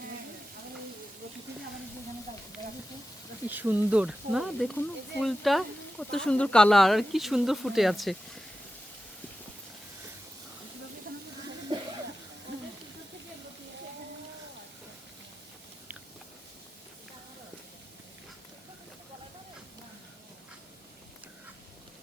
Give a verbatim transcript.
কি সুন্দর না, দেখুন ফুলটা কত সুন্দর কালার আর কি সুন্দর ফুটে আছে।